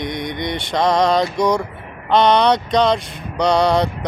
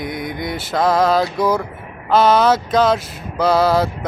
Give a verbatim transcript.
সাগর আকাশ বাতাস